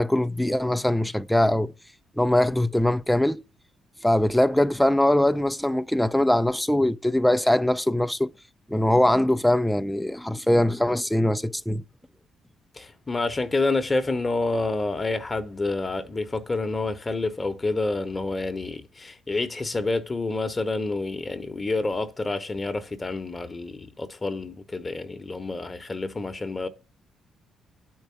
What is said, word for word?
يكونوا في بيئة مثلا مشجعة أو إن هم ياخدوا اهتمام كامل. فبتلاقي بجد فعلا إن هو الواد مثلا ممكن يعتمد على نفسه ويبتدي بقى يساعد نفسه بنفسه من وهو عنده فاهم يعني حرفيا خمس سنين ولا ست سنين. ما عشان كده انا شايف ان هو اي حد بيفكر ان هو يخلف او كده ان هو يعني يعيد حساباته مثلا، ويعني ويقرا اكتر عشان يعرف يتعامل مع الاطفال وكده، يعني اللي هم هيخلفهم عشان ما